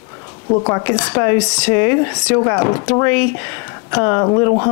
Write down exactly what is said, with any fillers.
look like it's supposed to. Still got three uh, little